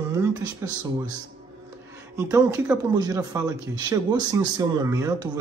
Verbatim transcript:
muitas pessoas. Então, o que a Pombogira fala aqui? Chegou sim o seu momento,